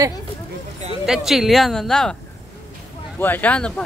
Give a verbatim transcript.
Até Tiliano andava? Boajando, pai.